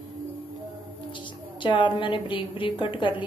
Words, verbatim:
चार मैंने बारीक बारीक कट कर लिया।